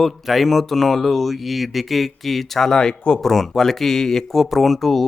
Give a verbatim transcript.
time అవుతున్న వాళ్ళు ఈ డికేకి చాలా ఎక్కువ ప్రోన్ వాళ్ళకి ఎక్కువ ప్రోన్ టు